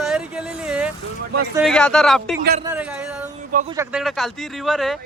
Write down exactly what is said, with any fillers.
तयारी केलेली आहे मस्तपैकी आता राफ्टिंग करणार आहे. काय तुम्ही बघू शकता इकडे खालती रिव्हर आहे.